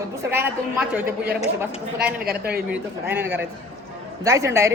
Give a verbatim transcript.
दुसरं काय ना तुम्ही मागच्या वेळी पूजेला पैसे बसत तसं काय नाही करायचं, तळी मिळत तसं काय नाही करायचं, जायचं डायरेक्ट